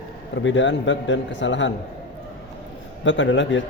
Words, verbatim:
Perbedaan bug dan kesalahan. Bug adalah